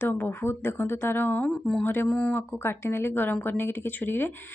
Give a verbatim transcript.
तो बहुत देखो तार मुहरे मुझे काटी नेली गरम करने की छुरी रे